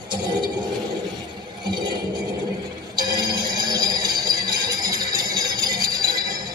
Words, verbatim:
(no speech)